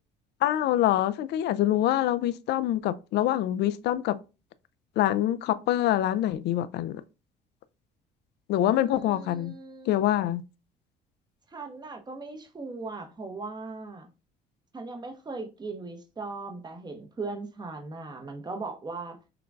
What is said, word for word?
อ้าวเหรอฉันก็อยากจะรู้ว่าแล้ววิสตอมกับระหว่างวิสตอมกับร้านคอปเปอร์ร้านไหนดีกว่ากันอะหรือว่ามันพอือๆกันเกมว่าฉันน่ะก็ไม่ชัวร์เพราะว่าฉันยังไม่เคยกินวิสตอมแต่เห็นเพื่อนฉันน่ะมันก็บอกว่า